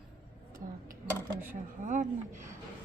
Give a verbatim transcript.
Так, дуже гарно.